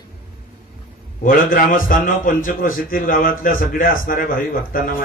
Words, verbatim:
वळ ग्रामस्थांना पंचक्रोशीतील गावातल्या सगळ्या असणाऱ्या भावी भक्तांना